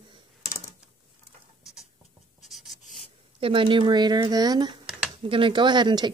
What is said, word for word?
In my numerator then, I'm going to go ahead and take